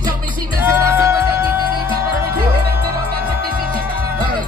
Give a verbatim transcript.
Tell me she does it, I see what they think that they got her in here. They don't feel like fifty, sixty.